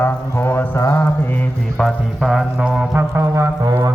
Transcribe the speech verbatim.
ตังโฆสามิจิปฏิปันโนภควโต